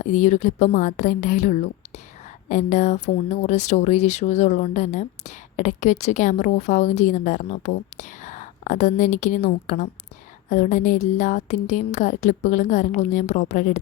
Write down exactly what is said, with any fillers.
ഈ ഒരു ക്ലിപ്പ് മാത്രമേ എൻ്റെ കയ്യിലുള്ളൂ. എൻ്റെ ഫോണിന് കുറേ സ്റ്റോറേജ് ഇഷ്യൂസ് ഉള്ളതുകൊണ്ട് തന്നെ ഇടയ്ക്ക് വെച്ച് ക്യാമറ ഓഫ് ആവുകയും ചെയ്യുന്നുണ്ടായിരുന്നു. അപ്പോൾ അതൊന്നും എനിക്കിനി നോക്കണം. അതുകൊണ്ട് തന്നെ എല്ലാത്തിൻ്റെയും ക്ലിപ്പുകളും കാര്യങ്ങളൊന്നും ഞാൻ പ്രോപ്പറായിട്ട് എടുത്തിട്ടില്ല.